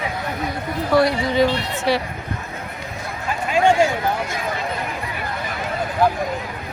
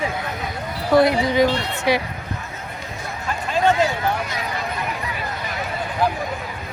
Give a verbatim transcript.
ওই দূরে উঠছে।